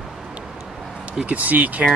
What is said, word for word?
You could see Karen